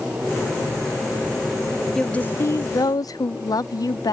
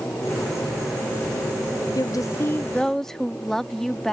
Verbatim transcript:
You've deceived those who love you better.